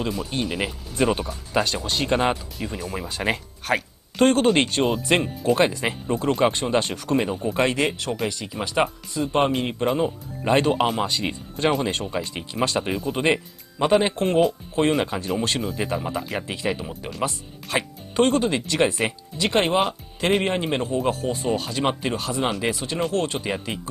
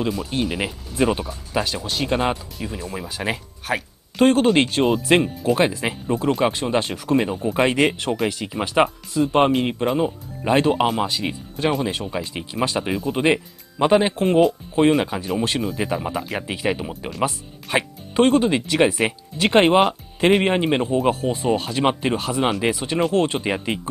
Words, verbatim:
でもいいんでね、ゼロとか出してほしいかなというふうに思いましたね。はい。ということで一応全ごかいですね、ろくろくアクションダッシュ含めのごかいで紹介していきましたスーパーミニプラのライドアーマーシリーズ、こちらの方で紹介していきましたということで、またね、今後こういうような感じで面白いの出たらまたやっていきたいと思っております。はい。ということで次回ですね、次回はテレビアニメの方が放送始まってるはずなんで、そちらの方をちょっとやっていく